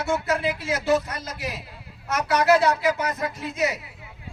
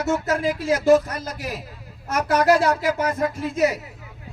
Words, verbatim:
जागरूक करने के लिए दो साल लगे। आप कागज आपके पास रख लीजिए।